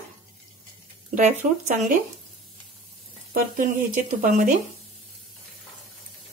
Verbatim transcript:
Dry fruit चांगले परतून घ्यायचे तुपामध्ये।